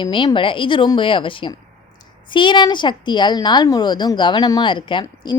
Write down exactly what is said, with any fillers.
மேம்பட இது ரொம்பவே அவசியம். சீரான சக்தியால் நாள் முழுவதும் கவனமாக இருக்க